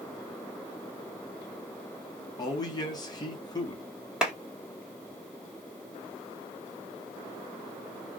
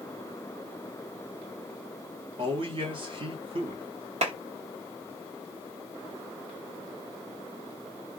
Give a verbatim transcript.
Oh, yes, he could.